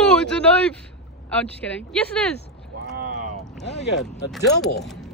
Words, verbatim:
Oh, it's a knife. Oh, I'm just kidding. Yes, it is. Wow. Very good. A double.